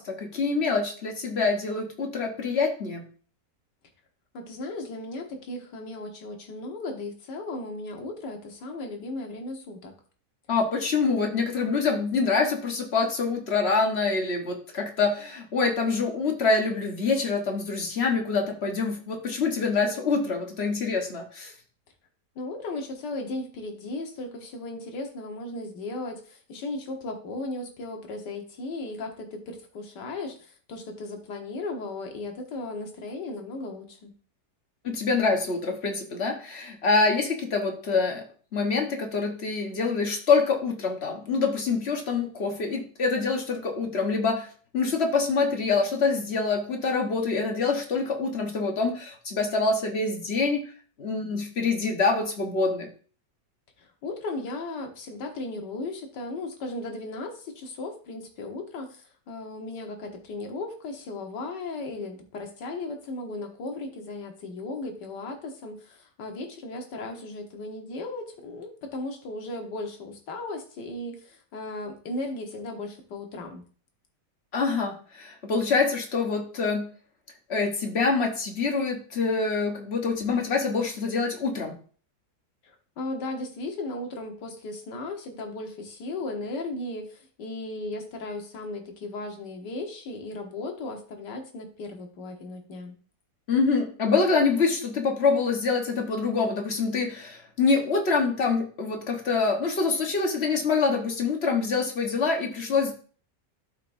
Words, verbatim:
Какие мелочи для тебя делают утро приятнее? А ты знаешь, для меня таких э, мелочей очень много, да и в целом у меня утро это самое любимое время суток. А почему? Вот некоторым людям не нравится просыпаться утро рано или вот как-то, ой, там же утро, я люблю вечер, а там с друзьями куда-то пойдем. Вот почему тебе нравится утро? Вот это интересно. Но утром еще целый день впереди, столько всего интересного можно сделать, еще ничего плохого не успело произойти, и как-то ты предвкушаешь то, что ты запланировала, и от этого настроение намного лучше. Ну, тебе нравится утро, в принципе, да? А есть какие-то вот э, моменты, которые ты делаешь только утром там? Ну, допустим, пьешь там кофе, и это делаешь только утром, либо ну, что-то посмотрела, что-то сделала, какую-то работу, и это делаешь только утром, чтобы потом у тебя оставался весь день м, впереди, да, вот свободный. Утром я всегда тренируюсь, это, ну, скажем, до двенадцати часов, в принципе, утро. Э, У меня какая-то тренировка силовая, или т- порастягиваться могу на коврике, заняться йогой, пилатесом. А вечером я стараюсь уже этого не делать, ну, потому что уже больше усталости и э, энергии всегда больше по утрам. Ага. Получается, что вот э, э, тебя мотивирует, э, как будто у тебя мотивация была что-то делать утром. А, Да, действительно, утром после сна всегда больше сил, энергии, и я стараюсь самые такие важные вещи и работу оставлять на первую половину дня. Мгм. А было когда-нибудь, что ты попробовала сделать это по-другому? Допустим, ты не утром там вот как-то, ну что-то случилось, и ты не смогла, допустим, утром сделать свои дела, и пришлось